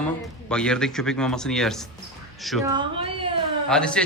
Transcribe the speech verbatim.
Bak yerdeki köpek mamasını yersin. Şu. Ya hayır. Hadi seç.